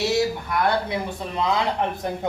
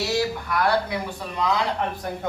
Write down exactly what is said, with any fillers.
भारत में मुसलमान अल्पसंख्यक